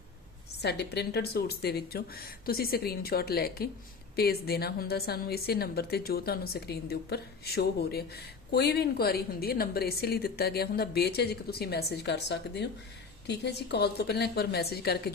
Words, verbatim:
ਸਾਡੇ printed suits ਦੇ ਵਿੱਚੋਂ ਤੁਸੀਂ ਸਕਰੀਨਸ਼ਾਟ ਲੈ ਕੇ ਭੇਜ ਦੇਣਾ ਹੁੰਦਾ ਸਾਨੂੰ ਇਸੇ ਨੰਬਰ ਤੇ ਜੋ ਤੁਹਾਨੂੰ ਸਕਰੀਨ ਦੇ ਉੱਪਰ ਸ਼ੋ ਹੋ ਰਿਹਾ। ਕੋਈ ਵੀ ਇਨਕੁਆਇਰੀ ਹੁੰਦੀ ਹੈ ਨੰਬਰ ਇਸੇ ਲਈ ਦਿੱਤਾ ਗਿਆ ਹੁੰਦਾ, ਬੇਝਿਜਕ ਤੁਸੀਂ ਮੈਸੇਜ ਕਰ ਸਕਦੇ ਹੋ। ਠੀਕ ਹੈ ਜੀ, ਕਾਲ ਤੋਂ ਪਹਿਲਾਂ ਇੱਕ ਵਾਰ ਮੈਸੇਜ ਕਰਕੇ